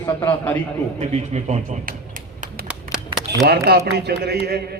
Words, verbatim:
सत्रह तारीख को के बीच में पहुंचूंगा। वार्ता अपनी चल रही है।